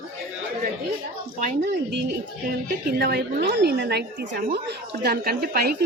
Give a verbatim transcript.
చూడండి పైన దీని కంటే కింద వైపులో నిన్న నైట్ తీసాము, దానికంటే పైకి